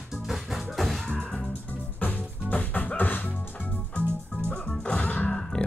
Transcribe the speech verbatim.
Yeah,